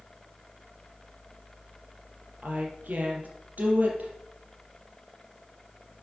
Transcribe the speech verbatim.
I can't do it.